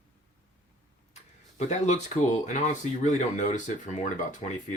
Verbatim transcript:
But that looks cool, and honestly, you really don't notice it from more than about twenty feet